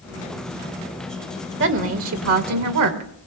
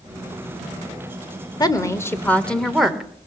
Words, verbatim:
Suddenly she paused in her work.